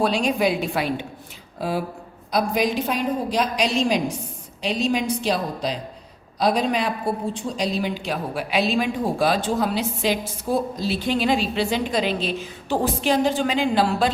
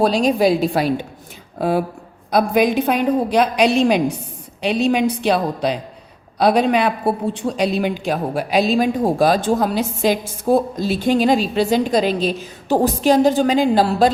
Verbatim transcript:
बोलेंगे well defined. अब well defined हो गया एलिमेंट्स। एलिमेंट्स क्या होता है? अगर मैं आपको पूछूं एलिमेंट क्या होगा, एलिमेंट होगा जो हमने सेट्स को लिखेंगे ना, रिप्रेजेंट करेंगे, तो उसके अंदर जो मैंने नंबर